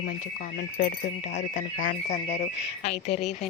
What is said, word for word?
మంచి కామెంట్ పెడుతుంటారు తన ఫ్యాన్స్ అందరూ. అయితే రీసెంట్